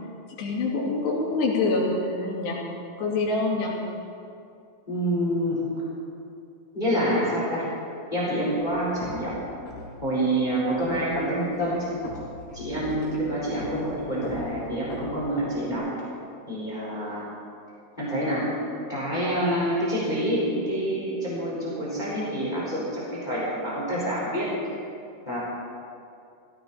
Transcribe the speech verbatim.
Cái nó cũng cũng bình thường nhỉ? Có gì đâu nhỉ? Nghĩa là sao ta, em thì em có trải nghiệm hồi à, hồi cấp hai em gặp tâm tâm chị chị em lúc đó chị em cũng hơi quấn về vì em không có mượn chị đọc. Thì à, em thấy là cái à, cái triết lý cái trong ngôn trong cuốn sách ấy thì áp dụng trong cái thời điểm mà ông tác giả viết là